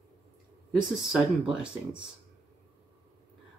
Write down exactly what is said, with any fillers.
This is sudden blessings.